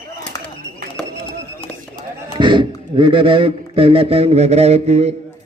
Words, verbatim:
video राउट पहिला point Bhadravati